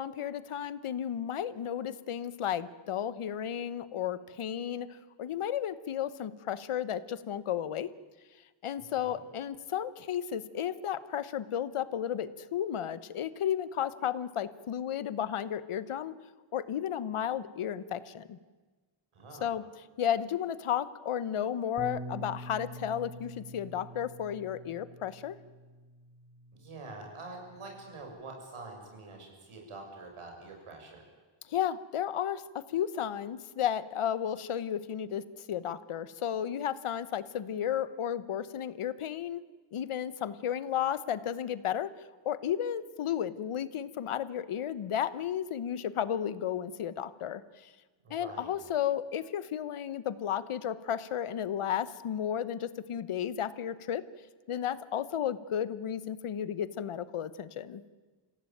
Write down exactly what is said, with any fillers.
long period of time, then you might notice things like dull hearing or pain, or you might even feel some pressure that just won't go away. And so, in some cases, if that pressure builds up a little bit too much, it could even cause problems like fluid behind your eardrum or even a mild ear infection. Ah. So, yeah, did you want to talk or know more about how to tell if you should see a doctor for your ear pressure? Yeah, I'd like to know what signs mean I should see a doctor about ear pressure. Yeah, there are s- a few signs that uh, will show you if you need to see a doctor. So you have signs like severe or worsening ear pain, even some hearing loss that doesn't get better, or even fluid leaking from out of your ear. That means that you should probably go and see a doctor. And Right. also, if you're feeling the blockage or pressure and it lasts more than just a few days after your trip, then that's also a good reason for you to get some medical attention.